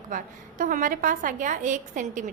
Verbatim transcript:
बार। तो हमारे पास आ गया एक सेंटीमीटर।